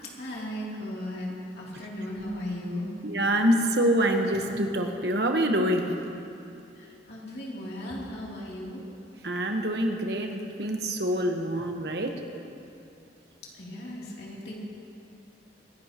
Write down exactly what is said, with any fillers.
Hi, good afternoon. How are you? Yeah, I'm so anxious to talk to you. How are you doing? I'm doing well. How are you? I'm doing great. It's been so long, right? Yes, anything.